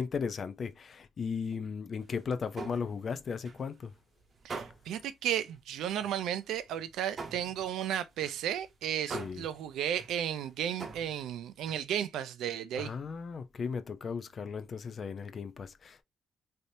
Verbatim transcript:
Interesante. ¿Y mm, en qué plataforma lo jugaste? ¿Hace cuánto? Fíjate que yo normalmente ahorita tengo una P C, es, Sí. lo jugué en Game, en, en el Game Pass de, de ahí. Ah, ok, me toca buscarlo entonces ahí en el Game Pass.